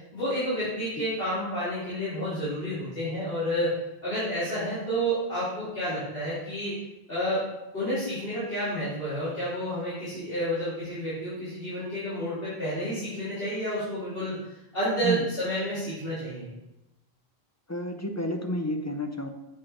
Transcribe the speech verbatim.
वो एक व्यक्ति के काम पाने के लिए बहुत ज़रूरी होते हैं और अगर ऐसा है तो आपको क्या लगता है कि अ, उन्हें सीखने का क्या महत्व है? और क्या वो हमें किसी अ, मतलब किसी व्यक्ति को किसी जीवन के एक मोड़ पे पहले ही सीख लेने चाहिए या उसको बिल्कुल अंत हुँ। समय में सीखना चाहिए? अ, जी, पहले तो मैं ये कहना चाहूँ